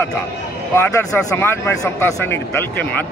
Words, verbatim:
था। तो आदर्श समाज में समता सैनिक दल के माध्यम